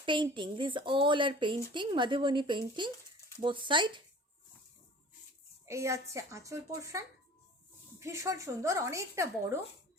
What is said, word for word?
painting. These all are painting, Madhubani painting, both side. এই আছে আঁচল পোর্শন, ভীষণ সুন্দর, অনেকটা বড়,